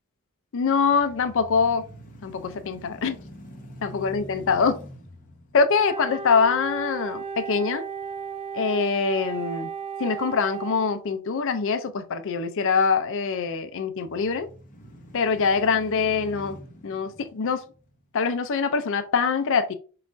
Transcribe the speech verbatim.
No, tampoco, tampoco sé pintar. Tampoco lo he intentado. Creo que cuando estaba pequeña, em, sí me compraban como pinturas y eso, pues para que yo lo hiciera eh, en mi tiempo libre, pero ya de grande no, no, sí, no, tal vez no soy una persona tan creativa,